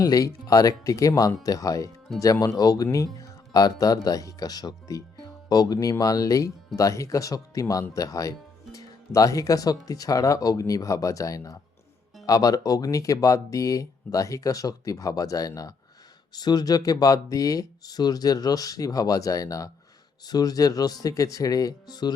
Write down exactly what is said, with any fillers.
মানলেই আরেকটিকে মানতে হয়, যেমন অগ্নি আর তার দাহিকা শক্তি। অগ্নি মানলেই দাহিকা শক্তি মানতে হয়। দাহিকা শক্তি ছাড়া অগ্নি ভাবা যায় না। আবার অগ্নিকে বাদ দিয়ে দাহিকা শক্তি ভাবা যায় না। সূর্যকে বাদ দিয়ে সূর্যের রশ্মি ভাবা যায় না। সূর্যের রশ্মিকে ছেড়ে সূর্য